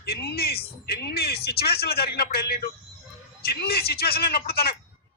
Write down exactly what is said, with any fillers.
ఎన్ని ఎన్ని సిచ్యువేషన్లు జరిగినప్పుడు వెళ్ళిండు, ఎన్ని సిచ్యువేషన్లు అయినప్పుడు తన